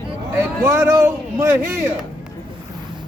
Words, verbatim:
Eduardo Mejia.